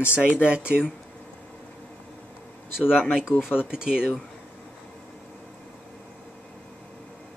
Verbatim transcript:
inside there too, so that might go for the potato.